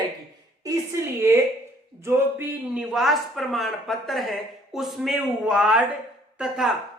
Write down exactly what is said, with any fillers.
इसलिए जो भी निवास प्रमाण पत्र है उसमें वार्ड तथा